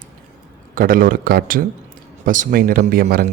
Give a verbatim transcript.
கடலோர காற்று, பசுமை நிரம்பிய மரங்கள்,